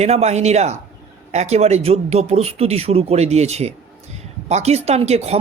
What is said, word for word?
সেনাবাহিনীরা একেবারে যুদ্ধ প্রস্তুতি শুরু করে দিয়েছে। পাকিস্তানকে